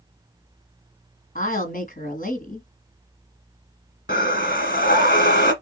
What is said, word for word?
I'll make her a lady.